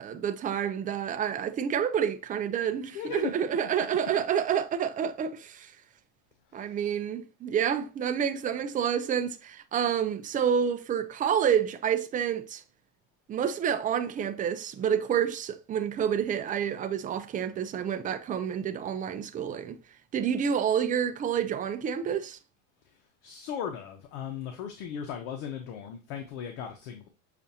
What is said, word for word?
uh, the time that I, I think everybody kind of did. I mean, yeah, that makes that makes a lot of sense. Um, so for college, I spent most of it on campus, but of course, when COVID hit, I, I was off campus. I went back home and did online schooling. Did you do all your college on campus? Sort of. Um, the first two years I was in a dorm. Thankfully, I got a single